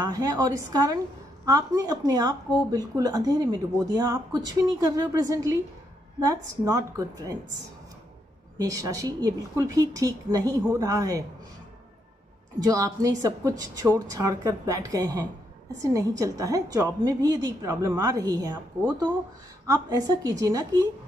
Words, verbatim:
है और इस कारण आपने अपने आप को बिल्कुल अंधेरे में डुबो दिया, आप कुछ भी नहीं कर रहे हो presently. That's not good friends. मेष राशि, ये बिल्कुल भी ठीक नहीं हो रहा है। जो आपने सब कुछ छोड़ छाड़ कर बैठ गए हैं, ऐसे नहीं चलता है। जॉब में भी यदि प्रॉब्लम आ रही है आपको, तो आप ऐसा कीजिए ना कि